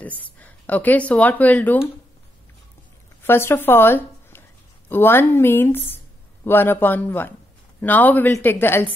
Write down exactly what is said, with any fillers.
this. Okay, so what we'll do? First of all, one means one upon one. Now we will take the L C M.